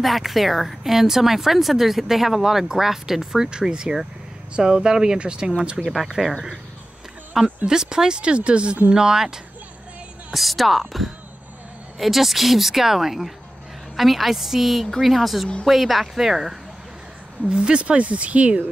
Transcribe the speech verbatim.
back there. And so my friend said they have a lot of grafted fruit trees here. So that'll be interesting once we get back there. Um, this place just does not stop. It just keeps going. I mean, I see greenhouses way back there. This place is huge.